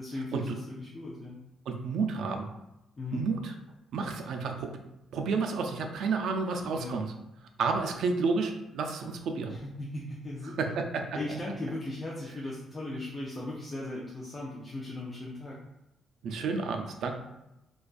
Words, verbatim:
Deswegen finde Und ich du das ziemlich gut, ja. und Mut haben. Mhm. Mut. Mach's einfach. Prob probieren wir's aus. Ich habe keine Ahnung, was Ja. rauskommt. Aber es klingt logisch. Lass es uns probieren. Super. Ey, ich danke dir wirklich herzlich für das tolle Gespräch. Es war wirklich sehr, sehr interessant und ich wünsche dir noch 'n schönen Tag. 'N schönen Abend. Dan